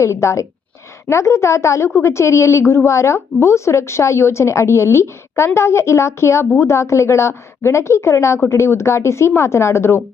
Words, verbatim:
ಹೇಳಿದ್ದಾರೆ. ನಗರದ ತಾಲೂಕು ಕಚೇರಿಯಲ್ಲಿ ಗುರುವಾರ ಭೂ ಸುರಕ್ಷಾ ಯೋಜನೆ ಅಡಿಯಲ್ಲಿ ಕಂದಾಯ ಇಲಾಖೆಯ ಭೂ ದಾಖಲೆಗಳ ಗಣಕೀಕರಣ ಕೊಠಡಿ ಉದ್ಘಾಟಿಸಿ ಮಾತನಾಡಿದರು.